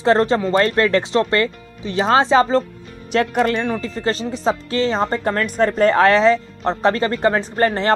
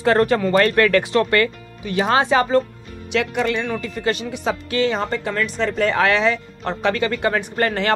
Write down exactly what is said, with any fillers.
कर रहे हो चाहे मोबाइल पे डेस्कटॉप पे, तो यहाँ से आप लोग चेक कर लेना नोटिफिकेशन कि सबके यहाँ पे कमेंट्स का रिप्लाई आया है और कभी कभी कमेंट्स का रिप्लाई नहीं